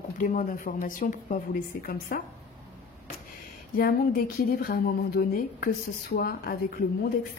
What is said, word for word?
complément d'information pour ne pas vous laisser comme ça. Il y a un manque d'équilibre à un moment donné, que ce soit avec le monde extérieur,